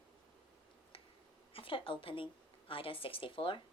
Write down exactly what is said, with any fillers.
After opening I D A sixty-four,